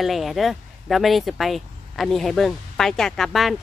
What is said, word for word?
แหล่เด้อเดี๋ยวแม่นี่สิไปอันนี้ให้เบิ่งไปจากกลับบ้าน